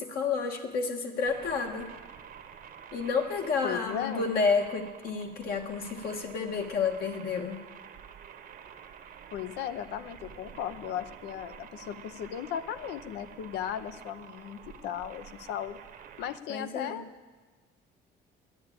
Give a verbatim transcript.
psicológico precisa ser tratado. E não pegar Pois o é, boneco e criar como se fosse o bebê que ela perdeu. pois é, exatamente, eu concordo. Eu acho que a, a pessoa precisa de um tratamento, né? Cuidar da sua mente e tal, da sua saúde. Mas tem Pois é. até